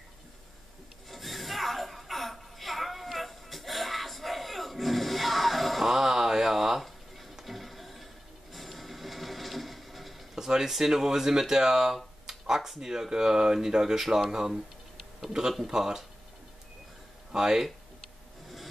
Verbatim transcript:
Ah, ja. Das war die Szene, wo wir sie mit der Axt niederge niedergeschlagen haben. Im dritten Part. Hi.